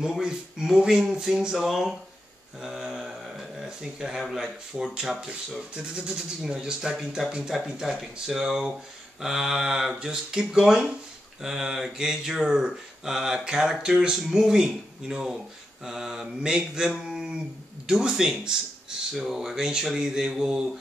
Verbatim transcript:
Moving, moving things along. Uh, I think I have like four chapters, so you know, just typing, typing, typing, typing. So uh, just keep going. Uh, get your uh, characters moving. You know, uh, make them do things. So eventually they will